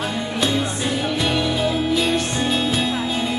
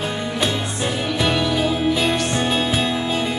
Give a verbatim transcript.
(no speech)